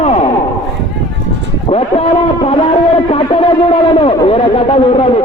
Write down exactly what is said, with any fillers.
కొట్టాలా పదారు కాటనే చూడాలను వేరే కథ చూడాలి